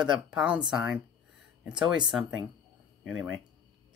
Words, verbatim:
the pound sign. It's always something. Anyway.